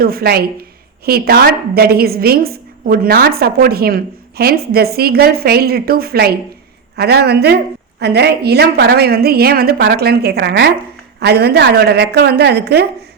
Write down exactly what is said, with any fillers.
to fly. He thought that his wings would not support him. Hence the seagull failed to fly. அதாவது வந்து அந்த இளம் பறவை வந்து ஏன் வந்து பறக்கலன்னு கேட்குறாங்க. அது வந்து அதோட ரெக்கை வந்து அதுக்கு